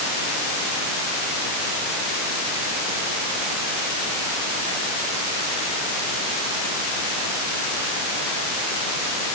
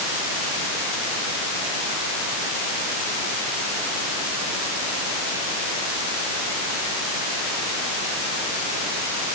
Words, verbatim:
(no speech)